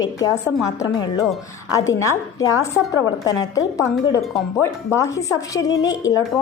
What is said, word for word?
വ്യത്യാസം മാത്രമേ ഉള്ളൂ. അതിനാൽ രാസപ്രവർത്തനത്തിൽ പങ്കെടുക്കുമ്പോൾ ബാഹ്യ സബ്ഷെല്ലിലെ ഇലക്ട്രോൺ